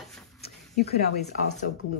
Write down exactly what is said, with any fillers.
You could always also glue